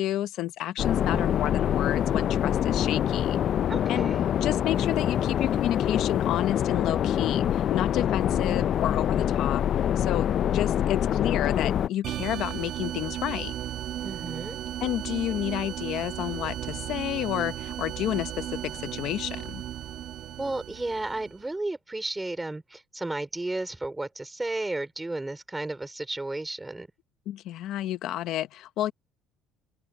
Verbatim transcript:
you since actions matter more than words when trust is shaky. Okay. And just make sure that you keep your communication honest and low key, not defensive or over the top. So just it's clear that you care about making things right. Hmm. And do you need ideas on what to say or or do in a specific situation? Well, yeah, I'd really appreciate um some ideas for what to say or do in this kind of a situation. Yeah, you got it. Well,